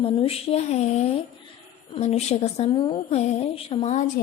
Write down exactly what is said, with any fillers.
मनुष्य है, मनुष्य का समूह है, समाज है।